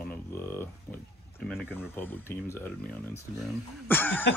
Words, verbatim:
One of the like Dominican Republic teams added me on Instagram.